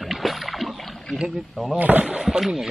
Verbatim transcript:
你看这走了，快点。